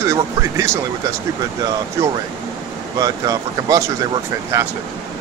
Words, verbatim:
They work pretty decently with that stupid uh, fuel ring, but uh, for combustors they work fantastic.